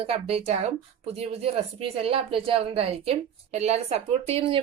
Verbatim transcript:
നിങ്ങൾക്ക് അപ്ഡേറ്റ് ആകും. പുതിയ പുതിയ റെസിപ്പീസ് എല്ലാം അപ്ഡേറ്റ് ആവുന്നതായിരിക്കും. എല്ലാവരും സപ്പോർട്ട് ചെയ്യുന്ന